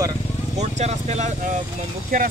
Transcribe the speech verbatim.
कोर्टच्या रस्त्याला मुख्य